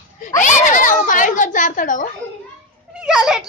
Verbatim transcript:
ఏ నా బాయిస్ గా జార్తాడో నిగాలే